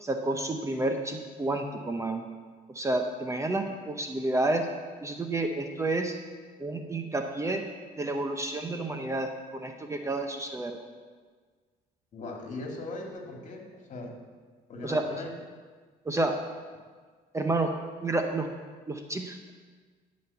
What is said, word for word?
sacó su primer chip cuántico, man. O sea, ¿te imaginas las posibilidades? Yo siento que esto es un hincapié de la evolución de la humanidad con esto que acaba de suceder. Guau, ¿y eso vaina con qué? O sea, ¿por qué O sea, pasó eso? o sea, hermano, mira, los, los chips